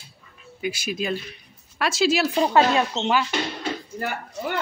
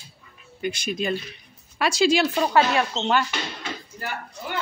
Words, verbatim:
داكشي ديال هادشي ديال الفروقه ديالكم ها.